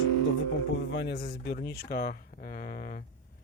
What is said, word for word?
do wypompowywania ze zbiorniczka